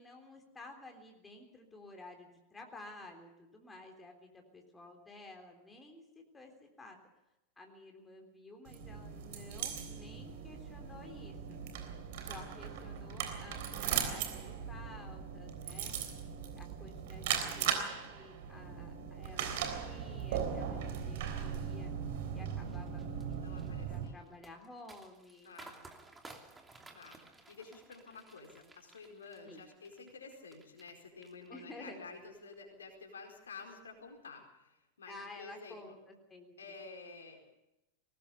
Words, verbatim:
não estava ali dentro do horário de trabalho, tudo mais, é a vida pessoal dela, nem citou esse fato. A minha irmã viu, mas ela não nem questionou isso, só questionou a quantidade de faltas, né, a quantidade de vezes que a ela ia, que ela dizia que ia e acabava indo pra trabalhar home. E deixa eu te perguntar uma coisa, a sua irmã, eu já Sim. acho que isso é interessante, né, você tem uma irmã no R H, então você deve deve ter vários casos para contar. Mas, Ah, por ela exemplo, conta sempre. eh